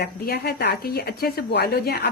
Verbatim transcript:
रख दिया है ताकि ये अच्छे से बॉयल हो जाए।